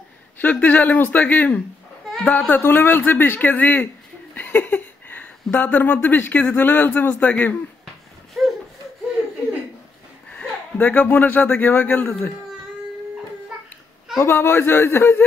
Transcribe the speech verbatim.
শক্তিশালী মুস্তাকিম দাঁতে তুলে ফেলছে বিশ কেজি দাঁতের মধ্যে বিশ কেজি তুলে ফেলছে মুস্তাকিম দেখো বোনের সাথে কিভাবে খেলতেছে ও বাবা হয়েছে হয়েছে হয়েছে